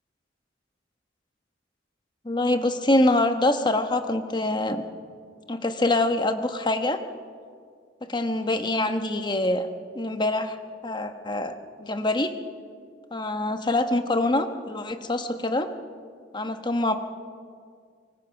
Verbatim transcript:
والله بُصّي النهارده الصراحة كنت مكسلة أوي أطبخ حاجة، فكان باقي عندي من امبارح آآ جمبري، فسلقت مكرونة بالwhite sauce وكده وعملتهم مع